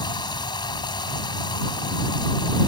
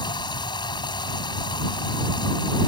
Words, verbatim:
(no speech)